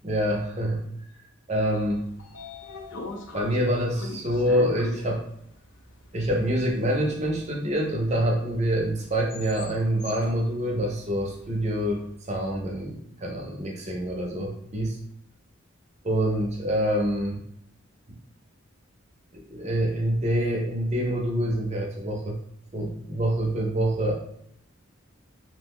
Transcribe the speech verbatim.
Ja, ähm, Doors bei mir war closing das twenty so, percent. ich habe ich habe Music Management studiert und da hatten wir im zweiten Jahr ein Wahlmodul, was so Studio Sound und, keine Ahnung, Mixing oder so hieß. Und ähm, äh, in, de, in dem Modul sind wir also Woche, Woche für Woche